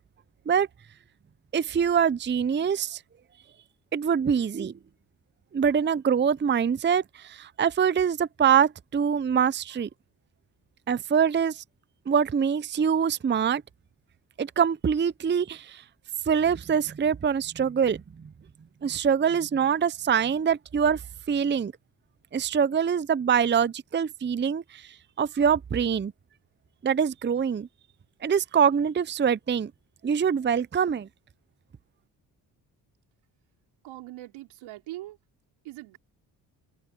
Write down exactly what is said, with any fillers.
But if you are genius, it would be easy. But in a growth mindset, effort is the path to mastery. Effort is what makes you smart. It completely flips the script on struggle. Struggle is not a sign that you are failing. Struggle is the biological feeling of your brain that is growing. It is cognitive sweating. You should welcome it. Cognitive sweating is a